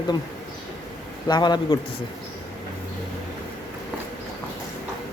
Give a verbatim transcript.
একদম লাফালাফি করতেছে।